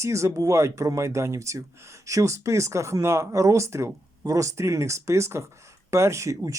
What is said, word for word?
Всі забувають про майданівців, що в списках на розстріл, в розстрільних списках, перші учасники